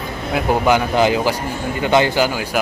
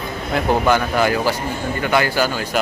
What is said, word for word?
Ngayon pababa na tayo kasi nandito tayo sa ano eh, sa